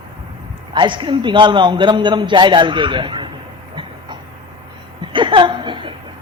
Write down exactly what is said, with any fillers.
ice cream पिघाल रहा हूँ गरम गरम चाय डाल के गया